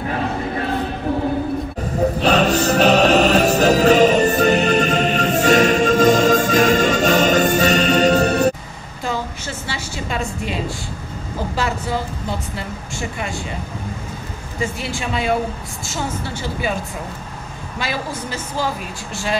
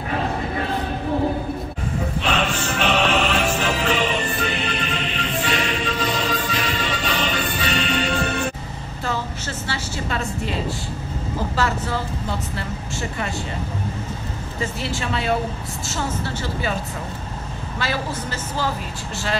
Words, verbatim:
To szesnaście par zdjęć o bardzo mocnym przekazie. Te zdjęcia mają wstrząsnąć odbiorcą. Mają uzmysłowić, że